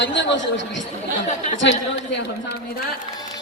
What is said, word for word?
있는 것으로 정했습니다. 잘 들어주세요. 감사합니다.